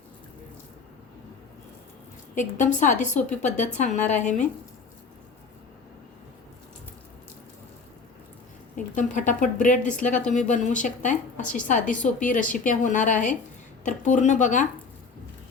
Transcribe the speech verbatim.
एकदम साधी सोपी पद्धत सांगणार आहे मी. एकदम फटाफट ब्रेड दिसलं का तुम्ही बनवू शकताय. अशी साधी सोपी रेसिपी होणार आहे. तर पूर्ण बघा.